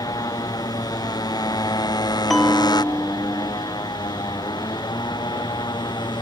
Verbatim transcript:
(no speech)